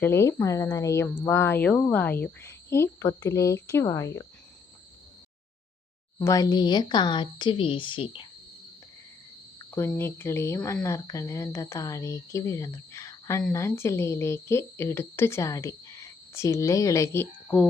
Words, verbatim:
മക്കളെ മഴ നനയും, വായോ വായോ ഈ പൊത്തിലേക്ക് വായോ. വലിയ കാറ്റ് വീശി. കുഞ്ഞിക്കിളിയും അണ്ണാർക്കണ്ണനും എന്താ താഴേക്ക് വീഴുന്നു. അണ്ണാൻ ചില്ലയിലേക്ക് എടുത്തു ചാടി. ചില്ല ഇളകി.